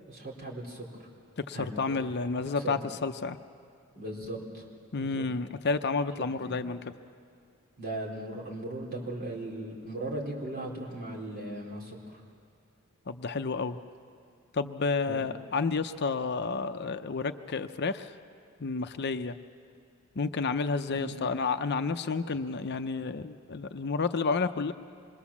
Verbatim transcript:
بس حط حبة السكر. تكسر طعم المزازة بتاعت الصلصة يعني. بالظبط. امم اتهيألي طعمها بيطلع مر دايما كده. ده المر- المرور ده كل المرارة دي كلها هتروح مع ال- مع السكر. طب ده حلو قوي. طب آه، عندي يا اسطى آه، وراك فراخ مخلية، ممكن اعملها ازاي يا اسطى؟ انا انا عن نفسي ممكن يعني المرات اللي بعملها كلها